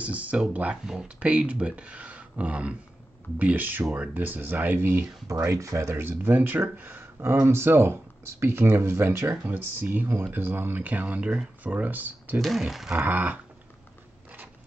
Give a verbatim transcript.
This is still Black Bolt's page, but um, be assured this is Ivy Bright Feathers Adventure. Um, so, speaking of adventure, let's see what is on the calendar for us today. Aha!